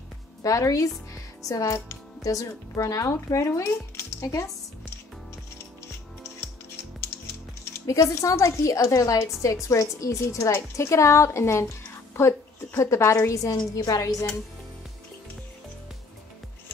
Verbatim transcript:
batteries so that it doesn't run out right away, I guess. Because it's not like the other light sticks where it's easy to like take it out and then put put the batteries in, new batteries in.